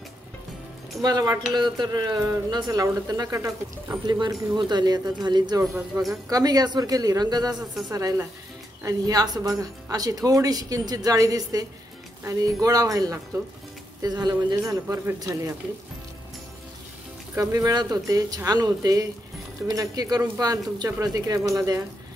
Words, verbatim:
तुम्हाला वाटलं तर नसेल आवडत तर नका टाकू. आपली बर्फी होत आली, आता झाली जवळपास. बघा कमी गॅसवर केली, रंग असाच तसा राहिला. आणि हे असं बघा, अशी थोडीशी किंचित जाळी दिसते आणि गोळा व्हायला लागतो. ते झालं म्हणजे झालं, परफेक्ट झाली आपली. कमी वेळात होते, छान होते. तुम्ही नक्की करून पहा, तुमच्या प्रतिक्रिया मला द्या.